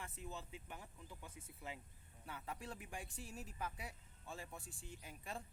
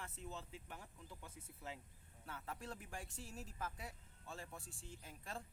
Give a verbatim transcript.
masih worth it banget untuk posisi flank. Nah, tapi lebih baik sih ini dipakai oleh posisi anchor